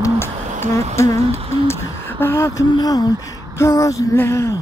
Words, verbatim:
Oh, come on, close it now.